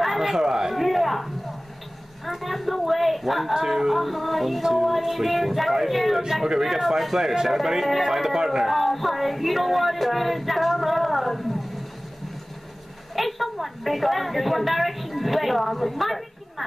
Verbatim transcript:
All right. Yeah. One, two, one, two, three, four, five players. Okay, we got five players. Everybody, find a partner. You know what it is? Come on. Hey, someone. One Direction play.